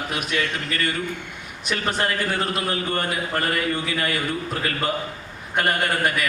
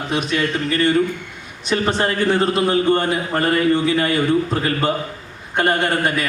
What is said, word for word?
തീർച്ചയായിട്ടും ഇങ്ങനെയൊരു ശില്പശാലയ്ക്ക് നേതൃത്വം നൽകുവാൻ വളരെ യോഗ്യനായ ഒരു പ്രഗത്ഭ കലാകാരൻ തന്നെയാണ്.